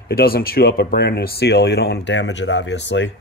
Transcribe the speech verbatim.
it doesn't chew up a brand new seal. You don't want to damage it, obviously.